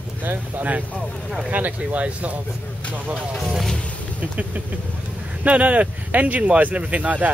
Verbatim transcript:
No, but I mean, no. mechanically wise, it's not a, not a problem. No, no, no. Engine wise and everything like that.